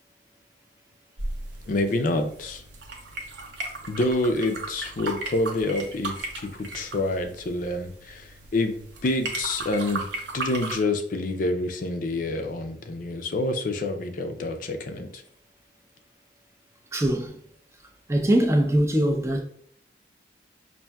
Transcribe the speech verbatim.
Maybe not. Though it would probably help if people tried to learn a bit and didn't just believe everything they hear on the news or social media without checking it. True. I think I'm guilty of that.